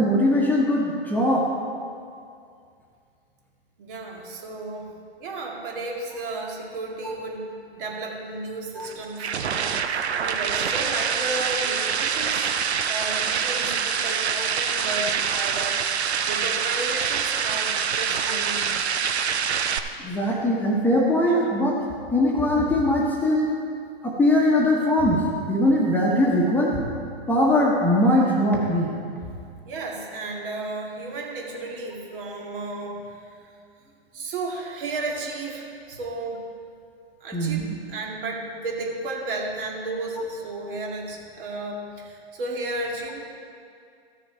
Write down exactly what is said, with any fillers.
motivation to job. Yeah, so yeah, perhaps uh, security would develop new systems to also track the repetitions or influence people reporting burn or uh, recognitions, not just winning. Exactly, and fair point, but inequality might still appear in other forms. Even if wealth is equal, power might not be. Yes, and uh, human naturally from uh, so here achieve so achieve and but with equal wealth and those so here ach- uh, so here achieve